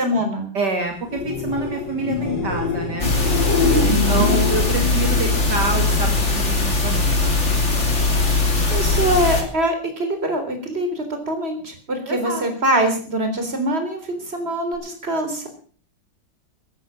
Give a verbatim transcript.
semana. É, porque fim de semana minha família tá em casa, né. Então eu prefiro deixar o sábado e domingo na família. Isso é é equilíbrio equilíbrio totalmente, porque você Exato. faz durante a semana e o fim de semana descansa.